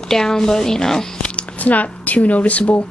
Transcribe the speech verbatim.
down, but you know, it's not too noticeable.